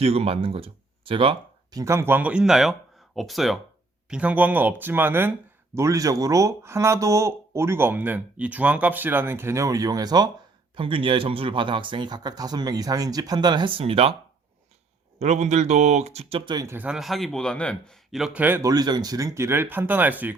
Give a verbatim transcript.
기억은 맞는 거죠. 제가 빈칸 구한 거 있나요? 없어요. 빈칸 구한 건 없지만은 논리적으로 하나도 오류가 없는 이 중앙값이라는 개념을 이용해서 평균 이하의 점수를 받은 학생이 각각 다섯 명 이상인지 판단을 했습니다. 여러분들도 직접적인 계산을 하기보다는 이렇게 논리적인 지름길을 판단할 수 있고